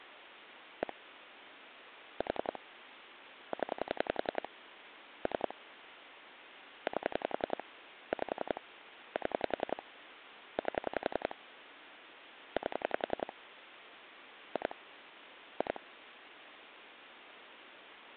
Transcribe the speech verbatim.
(no speech)